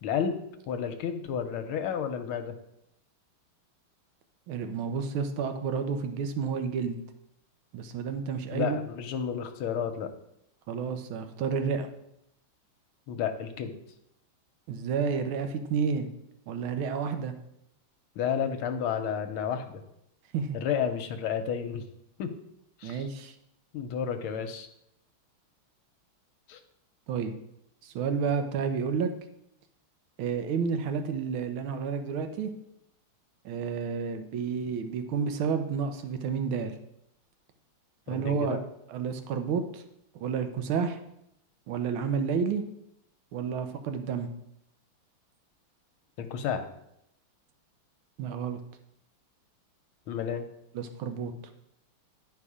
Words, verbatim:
القلب ولا الكبد ولا الرئة ولا المعدة؟ ما بص يا اسطى، اكبر عضو في الجسم هو الجلد، بس ما دام انت مش لا، قايله. مش ضمن الاختيارات، لا. خلاص اختار الرئة. لا، الكبد. ازاي الرئة في اتنين ولا الرئة واحدة؟ لا لا، بيتعاملوا على انها واحدة. الرئة مش الرئتين. ماشي. دورك يا باشا. طيب السؤال بقى بتاعي بيقول لك آه، ايه من الحالات اللي اللي انا هقولها لك دلوقتي آه، بي بيكون بسبب نقص فيتامين د؟ هل وريني هو بقى. الاسقربوط ولا الكساح ولا العمى الليلي ولا فقر الدم؟ الكساح. لا غلط. امال ايه؟ الاسقربوط.